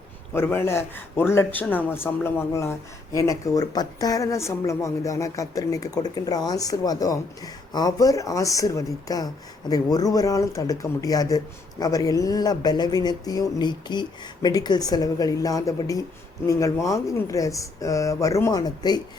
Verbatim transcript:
ஒருவேளை ஒரு லட்சம் நாம் சம்பளம் வாங்கலாம், எனக்கு ஒரு பத்தாயிரம் தான் சம்பளம் வாங்குது. ஆனால் கர்த்தர் இன்னைக்கு கொடுக்கின்ற ஆசீர்வாதம் அவர் ஆசீர்வதித்தா அதை ஒருவராலும் தடுக்க முடியாது. அவர் எல்லா பலவீனத்தையும் நீக்கி மெடிக்கல் செலவுகள் இல்லாதபடி நீங்கள் வாங்குகின்ற வருமானத்தை